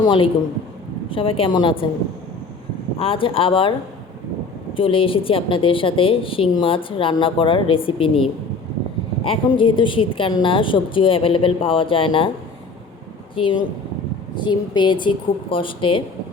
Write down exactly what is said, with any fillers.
আসসালামু আলাইকুম, সবাই কেমন আছেন? আজ আবার চলে এসেছি আপনাদের সাথে শিং মাছ রান্না করার রেসিপি নিয়ে। এখন যেহেতু শীতকাল না, সবজিও অ্যাভেলেবেল পাওয়া যায় না, শিম শিম পেয়েছি খুব কষ্টে।